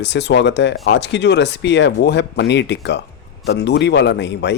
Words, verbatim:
इससे स्वागत है। आज की जो रेसिपी है वो है पनीर टिक्का, तंदूरी वाला नहीं भाई,